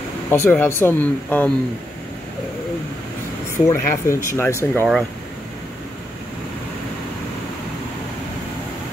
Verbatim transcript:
Also have some um, uh, four and a half inch nice Angara.